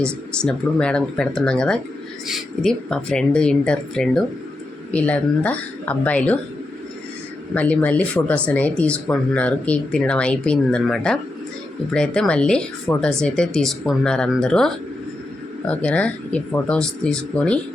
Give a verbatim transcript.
ఇచ్చినప్పుడు మేడంకి పెడుతున్నాం కదా. ఇది మా ఫ్రెండ్, ఇంటర్ ఫ్రెండు, వీళ్ళంతా అబ్బాయిలు మళ్ళీ మళ్ళీ ఫొటోస్ అనేవి తీసుకుంటున్నారు. కేక్ తినడం అయిపోయిందనమాట. ఇప్పుడైతే మళ్ళీ ఫొటోస్ అయితే తీసుకుంటున్నారు అందరూ. ఓకేనా, ఈ ఫొటోస్ తీసుకొని